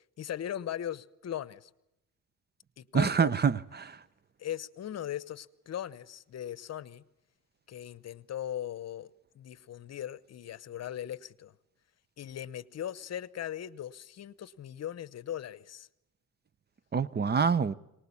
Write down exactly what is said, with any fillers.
y salieron varios clones. Y Control es uno de estos clones de Sony que intentó difundir y asegurarle el éxito. Y le metió cerca de doscientos millones de dólares. Oh, wow.